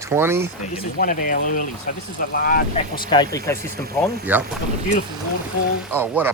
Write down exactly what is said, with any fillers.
twenty. This is one of our early. So this is a large aquascape ecosystem pond. Yep. We've got the beautiful waterfall. Oh, what a